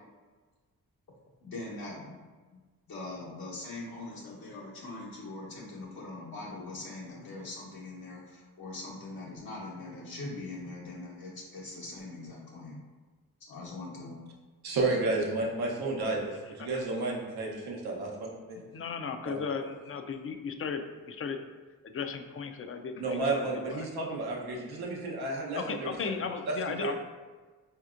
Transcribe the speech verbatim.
then that the the same onus that they are trying to or attempting to put on the Bible with saying that there is something in there or something that is not in there that should be in there, then it's it's the same exact claim. So I just want to. Sorry guys, my, my phone died. If, if you guys don't mind, can I just finish that last one? No, no, no, because uh, no, because you, you started you started addressing points that I didn't. No, my apologies, but he's talking about abrogation. Just let me finish. I have. Okay, okay, I was, yeah, I know.